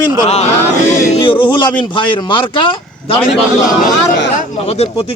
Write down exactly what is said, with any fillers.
প্রিয় রুহুল আমিন ভাইয়ের মার্কা দাড়িপাল্লা। আমাদের প্রতি